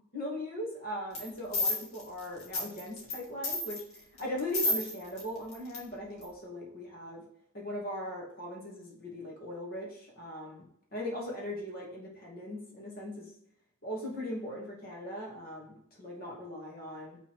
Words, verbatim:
film use, um, and so a lot of people are now against pipelines, which I definitely think is understandable on one hand, but I think also like we have, like one of our provinces is really like oil rich, um, and I think also energy like independence in a sense is also pretty important for Canada, um, to like not rely on